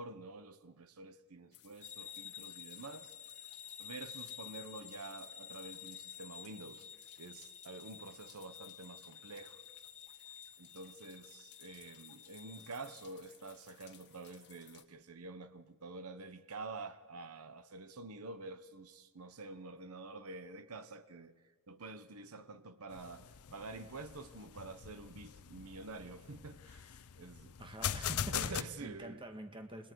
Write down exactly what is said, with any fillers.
¿no? Los compresores que tienes puestos, filtros y demás, versus ponerlo ya a través de un sistema Windows, que es un proceso bastante más complejo. Entonces, eh, en un caso estás sacando a través de lo que sería una computadora dedicada a hacer el sonido versus, no sé, un ordenador de, de casa que lo puedes utilizar tanto para pagar impuestos como para hacer un beat millonario. es... Ajá. Sí. Me encanta, me encanta eso.